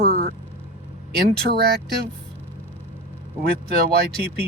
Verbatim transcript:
super interactive with the Y T P